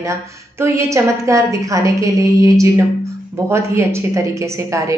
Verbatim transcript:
ना, तो ये चमत्कार दिखाने के लिए ये जिन्न बहुत ही अच्छे तरीके से कार्य